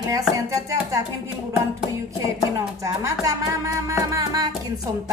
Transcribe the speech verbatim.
แล้วเสียงเจ้าเจ้าจากพิมพ์พิมพ์อุดรทูยูเคพี่น้องจ๋ามาจ้ามามามามามากินส้มตำ